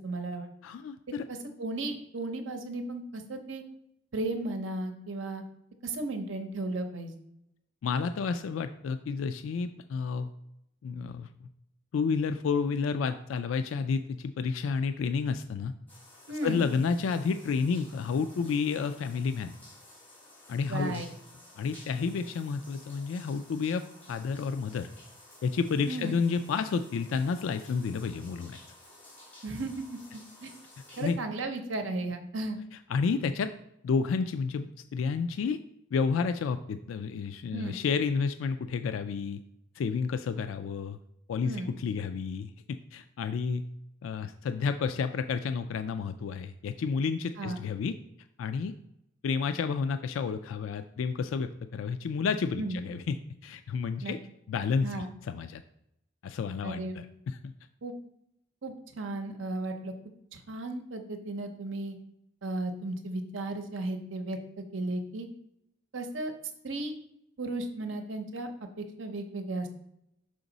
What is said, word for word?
तुम्हाला वाटतं? हां, ते तर कसं दोन्ही दोन्ही बाजूने मग कसं ते प्रेम म्हणा किंवा ते कसं मेंटेन ठेवलं पाहिजे? मला तर असं वाटतं, की जशी अ, अ, टू व्हीलर, फोर व्हीलर वा चालवायच्या आधी त्याची परीक्षा आणि ट्रेनिंग असतं ना, तसं हं. लग्नाच्या आधी training how to be a family man आणि हाऊ राइट. आणि त्याही पेक्षा महत्त्वाचं म्हणजे how to be a father or mother याची परीक्षा हं. देऊन जे पास होतील त्यांनाच लायसन्स दिलं पाहिजे मूल होण्याचं. खरं नाही. चांगला विचार आहे हा. आणि त्याच्यात दोघांची म्हणजे स्त्रियांची व्यवहाराच्या बाबतीत श हं. शेअर इन्व्हेस्टमेंट कुठे करावी, सेव्हिंग कसं करावं, पॉलिसी हं. कुठली घ्यावी आणि अ, सध्या कशा प्रकारच्या नोकऱ्यांना महत्त्व आहे, याची मुलींची टेस्ट हां. घ्यावी आणि प्रेमाच्या भावना कशा ओळखाव्यात, प्रेम कसं व्यक्त करावं ह्याची मुलाची परीक्षा हं. घ्यावी. म्हणजे नक्की. बॅलन्स हां. येईल समाजात, असं मला अरे वाटतं. खूप, खूप छान अ, वाटलं. खूप छान पद्धतीनं तुम्ही अ, तुमचे विचार जे आहेत ते व्यक्त केले, की कसं स्त्री-पुरुष म्हणा त्यांच्या अपेक्षा वेगवेगळ्या असतात.